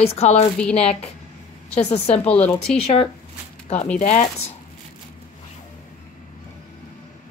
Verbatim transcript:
Nice color, V-neck, just a simple little t-shirt. Got me that.